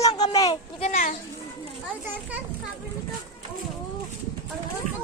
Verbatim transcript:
lang kami. Hindi ka na.